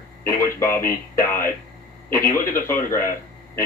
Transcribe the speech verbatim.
in which Bobby died. If you look at the photograph,